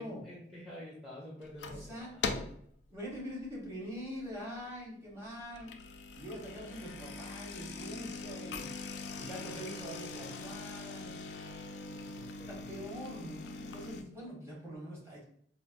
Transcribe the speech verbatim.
No. Este Javi estaba súper desmotivado. Exacto. Imagínate que eres deprimida, ay, qué mal. Yo te quedo con los papás, y escucha, y ya no te digo a veces las está peor. Entonces, bueno, ya por lo menos está ahí.